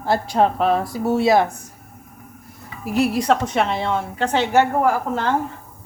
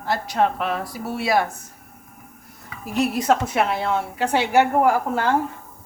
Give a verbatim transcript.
at saka sibuyas. Igigisa ko siya ngayon kasi gagawa ako ng